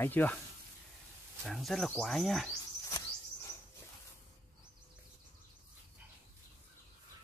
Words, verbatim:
Thấy chưa? Dáng rất là quái nha.